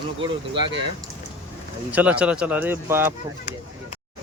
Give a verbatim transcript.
चलो चलो चलो, अरे बाप।